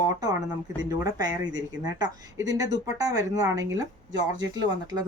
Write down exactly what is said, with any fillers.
ബോട്ടമാണ് നമുക്ക് ഇതിൻ്റെ കൂടെ പെയർ ചെയ്തിരിക്കുന്നത് കേട്ടോ. ഇതിൻ്റെ ദുപ്പട്ട വരുന്നതാണെങ്കിലും ജോർജറ്റിൽ വന്നിട്ടുള്ള